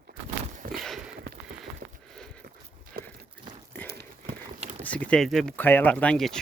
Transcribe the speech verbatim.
Bisiklet de bu kayalardan geçiyor.